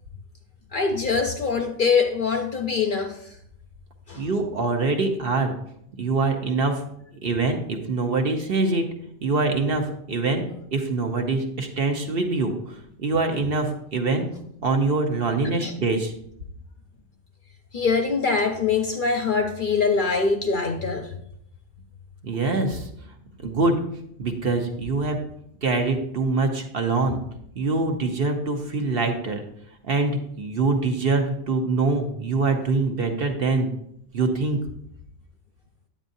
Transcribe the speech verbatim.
I just wanted want to be enough. You already are. You are enough even if nobody says it. You are enough even if nobody stands with you. You are enough even on your loneliness days. Hearing that makes my heart feel a light lighter. Yes, good, because you have carried too much alone. You deserve to feel lighter, and you deserve to know you are doing better than you think.